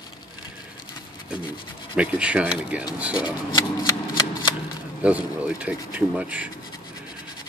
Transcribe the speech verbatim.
and make it shine again. So it doesn't really take too much